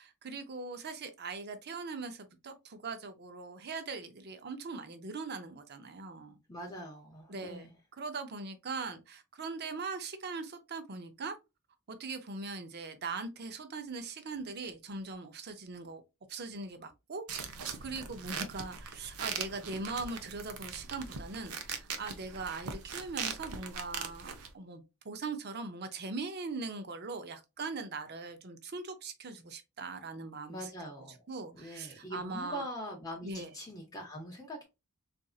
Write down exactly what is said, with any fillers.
그리고 사실 아이가 태어나면서부터 부가적으로 해야 될 일들이 엄청 많이 늘어나는 거잖아요. 맞아요. 네. 네. 그러다 보니깐 그런 데 막 시간을 쏟다 보니까 어떻게 보면 인제 나한테 쏟아지는 시간들이 점점 없어지는 거 없어지는 게 맞고, 그리고 뭔가 아 내가 내 마음을 들여다보는 시간보다는 아 내가 아이를 키우면서 뭔가 어 뭐 보상처럼 뭔가 재미있는 걸로 약간은 나를 좀 충족시켜 주고 싶다라는 마음이 생겨 맞아요. 가지고 네. 이게 아마 몸과 마음이 예. 지치니까 아무 생각이